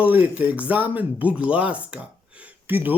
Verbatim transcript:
Провалити екзамен, будь ласка, підготуйте.